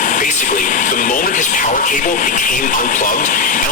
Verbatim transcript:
basically, the moment his power cable became unplugged,